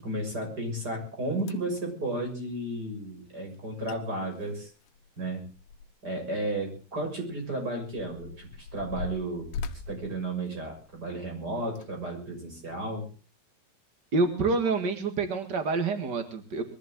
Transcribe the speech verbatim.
começar a pensar como que você pode é, encontrar vagas, né? É, é, qual tipo de trabalho que é? O tipo de trabalho que você está querendo almejar? Trabalho remoto, trabalho presencial? Eu provavelmente vou pegar um trabalho remoto. Eu